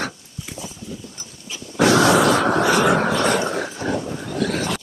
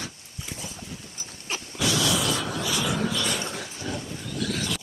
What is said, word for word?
(no speech)